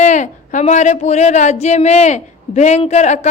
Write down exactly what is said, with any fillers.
हमारे पूरे राज्य में भयंकर